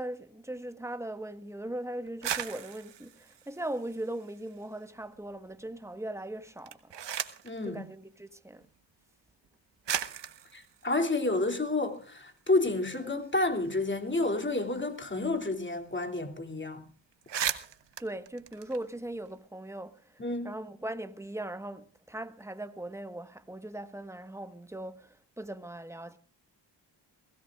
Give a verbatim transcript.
这是他的问题，有的时候他又觉得这是我的问题。那现在我们觉得我们已经磨合的差不多了，我们的争吵越来越少了，嗯，就感觉比之前。而且有的时候不仅是跟伴侣之间，你有的时候也会跟朋友之间观点不一样。对，就比如说我之前有个朋友，嗯，然后我们观点不一样，然后他还在国内，我还我就在芬兰，然后我们就不怎么聊天。